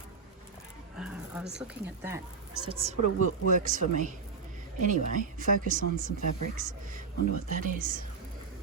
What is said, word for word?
Uh, I was looking at that, so it sort of works for me. Anyway, focus on some fabrics. Wonder what that is.